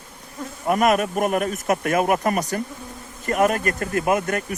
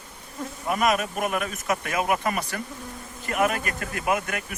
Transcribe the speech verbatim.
Ana arı buralara üst katta yavru atamasın ki arı getirdiği balı direkt üst